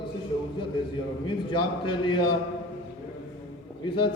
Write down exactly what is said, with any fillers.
შეუძლიათ ეზიარონ. მის ჯამთელია ვისაც